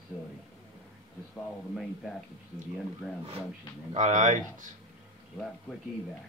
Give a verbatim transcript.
facility. Just follow the main passage through the underground junction. Alright. We'll have a quick evac.